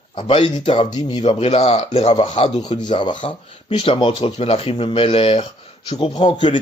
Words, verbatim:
Abaye dit à Rav Dimi, il va briller les Ravacha, d'autres disent Ravacha. Mishla Motzrot Menachim le Melech. Je comprends que les